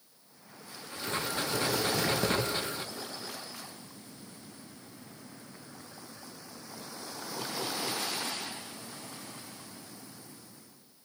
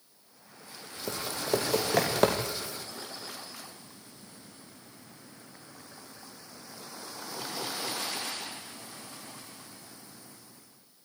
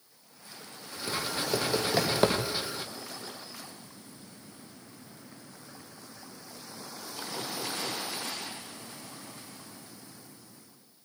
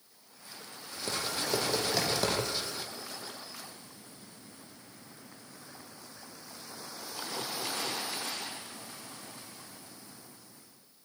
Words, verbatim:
(no speech)